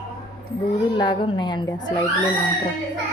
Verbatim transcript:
దూదుల్లాగా ఉన్నాయండి ఆ స్లైడ్లు మాత్రం.